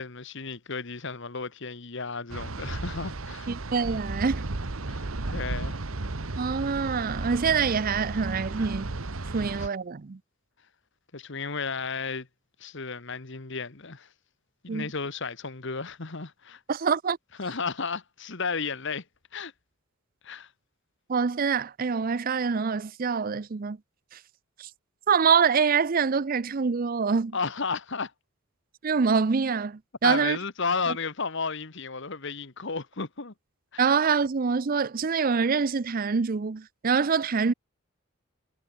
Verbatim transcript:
什么虚拟歌姬，像什么洛天依啊这种的。未来。对。哦，我现在也还很爱听初音未来。对，初音未来是蛮经典的，嗯、那首甩葱歌，时代的眼泪。哦，现在哎呦，我还刷了一个很好笑的，什么胖猫的 A I 现在都开始唱歌了。啊是有毛病啊！然后他每次抓到那个胖猫的音频，我都会被硬扣。然后还有什么说，真的有人认识谭竹，然后说谭